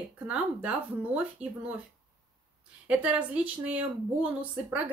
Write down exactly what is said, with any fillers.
к нам, да, вновь и вновь. Это различные бонусы, программы.